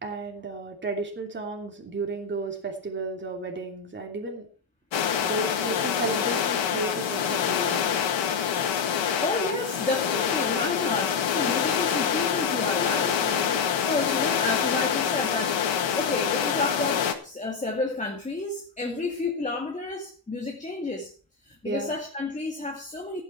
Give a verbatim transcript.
and uh, traditional songs during those festivals or weddings, and even those making celebrations creative atmosphere. Oh, yes, definitely. Why not? See, music is integrated into our lives. Because, you know, as you rightly said, that, okay, if we talk about uh, several countries, every few kilometers, music changes. Because Yeah. such countries have so many